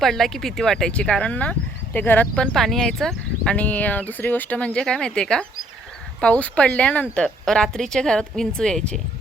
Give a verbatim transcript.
पडला की भीती वाटायची, कारण ना ते घरात पण पाणी यायचं। आणि दुसरी गोष्ट म्हणजे काय माहिती आहे का, पाऊस पडल्यानंतर रात्रीचे घरात विंचू यायचे।